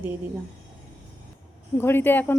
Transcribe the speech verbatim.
দিয়ে দিলাম। ঘড়িতে এখন